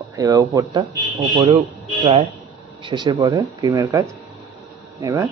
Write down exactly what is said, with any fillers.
এবার উপরটা উপরেও প্রায় শেষের পথে ক্রিমের কাজ। এবার